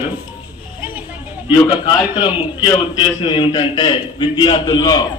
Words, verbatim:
ఈ యొక్క కార్యక్రమం ముఖ్య ఉద్దేశం ఏమిటంటే విద్యార్థుల్లో